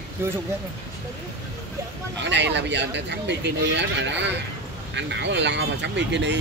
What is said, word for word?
Chưa sung hết đâu. Ở đây là bây giờ người ta sắm bikini hết rồi đó. Anh bảo là lo mà sắm bikini